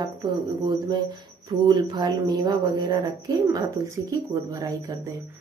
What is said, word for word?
आप गोद में फूल फल मेवा वगैरह रख के माँ तुलसी की गोद भराई कर दें।